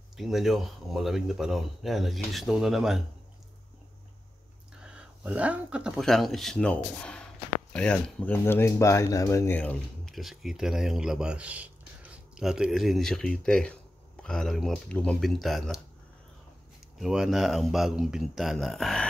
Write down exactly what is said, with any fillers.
Tingnan nyo ang malamig na panahon. Yan, nag-i-snow na naman. Walang katapusang snow. Ayan, maganda na yung bahay namin ngayon. Kasi kita na yung labas. Dati kasi hindi siya kita eh. Makahalang yung mga lumang bintana. Gawa na ang bagong bintana.